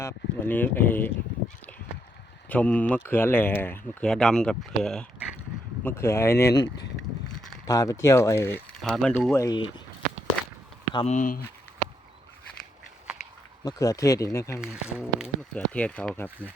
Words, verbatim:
ครับวันนี้ไอชมมะเขือแหล่มะเขือดำกับเขือมะเขือไอเน้นพาไปเที่ยวไอพามาดูไอทำมะเขือเทศอีกนะครับโอ้มะเขือเทศเขาครับเนี่ย